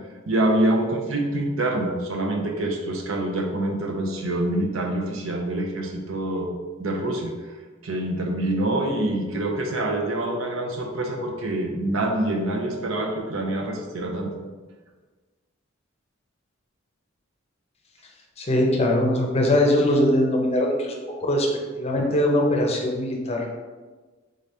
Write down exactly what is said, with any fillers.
y había un conflicto interno, solamente que esto escaló ya con una intervención militar y oficial del ejército de Rusia, que intervino y creo que se ha llevado una gran sorpresa porque nadie, nadie esperaba que Ucrania resistiera tanto. Sí, claro, una sorpresa, ellos los denominaron incluso un poco despectivamente una operación militar.